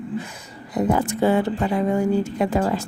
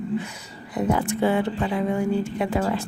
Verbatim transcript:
and that's good, but I really need to get the rest.